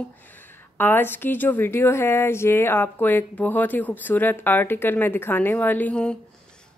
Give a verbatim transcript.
आज की जो वीडियो है ये आपको एक बहुत ही खूबसूरत आर्टिकल मैं दिखाने वाली हूँ।